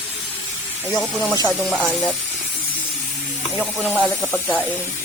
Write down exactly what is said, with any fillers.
Ayoko po ng masyadong maalat. Ayoko po ng maalat na pagkain.